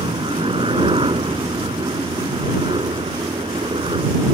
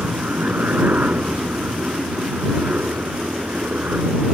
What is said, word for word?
(no speech)